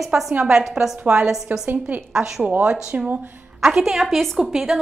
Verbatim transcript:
espacinho aberto para as toalhas, que eu sempre acho ótimo. Aqui tem a pia esculpida.